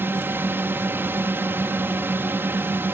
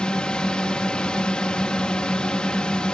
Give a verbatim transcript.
(no speech)